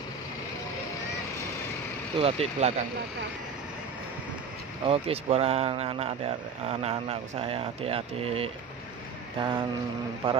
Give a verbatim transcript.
Tuh hati belakang. Oke, sebuah anak-anak anak-anak saya, adik-adik dan para